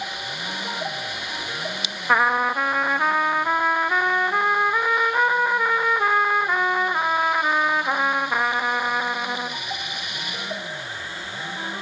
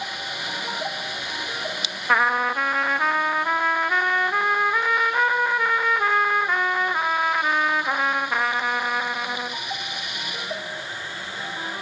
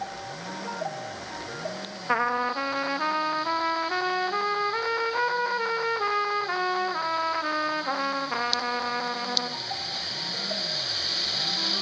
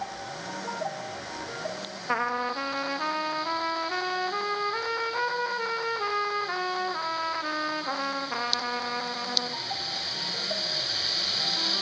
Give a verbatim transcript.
(no speech)